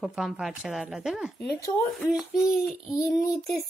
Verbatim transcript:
Kopan parçalarla değil mi? Meteor yüz bir yeni